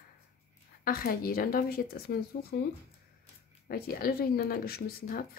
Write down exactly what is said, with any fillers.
Ach herrje, dann darf ich jetzt erstmal suchen, weil ich die alle durcheinander geschmissen habe.